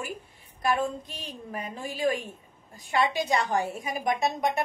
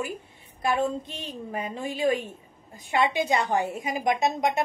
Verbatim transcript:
করি, কারণ কি নইলে ওই শার্টে যা হয় এখানে বাটন বাটন